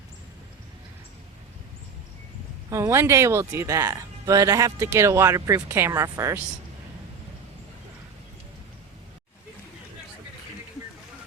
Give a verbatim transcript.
Well, one day we'll do that, but I have to get a waterproof camera first.